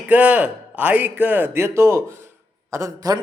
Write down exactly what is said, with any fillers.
ऐक ऐक देतो. आता थंड